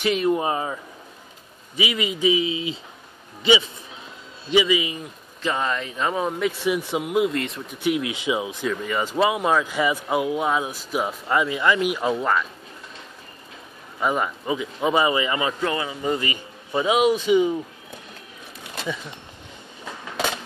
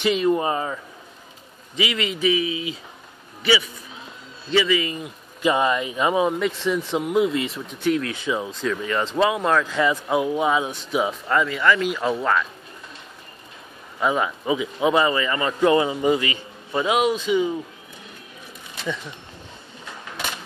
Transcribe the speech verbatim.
to our D V D gift giving guide. I'm going to mix in some movies with the T V shows here because Walmart has a lot of stuff. I mean, I mean a lot. A lot. Okay. Oh, by the way, I'm going to throw in a movie. For those who...